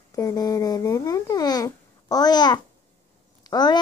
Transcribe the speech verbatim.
Oh yeah. Oh yeah.